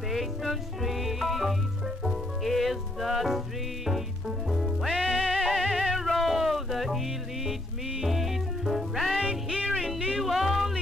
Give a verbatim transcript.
Station Street is the street where all the elite meet, right here in New Orleans.